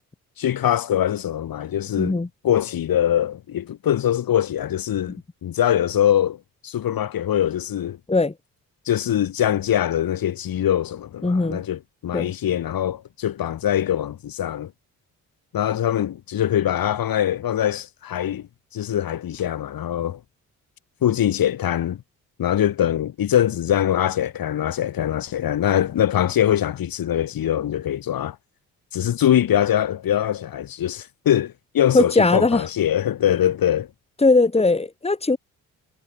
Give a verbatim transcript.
去 Costco 还是什么买，就是嗯哼，过期的，也不不能说是过期啊，就是你知道有的时候 supermarket 会有就是对，就是降价的那些鸡肉什么的嘛，那嗯哼，就买一对，些，然后就绑在一个网子上，然后他们就可以把它放在放在海就是海底下嘛，然后附近浅滩，然后就等一阵子这样拉起来看，拉起来看，拉起来看，那那螃蟹会想去吃那个鸡肉，你就可以抓。只是注意不要叫不要让小孩子就是用会手去碰螃夹到，蟹，对对对，对对对。那请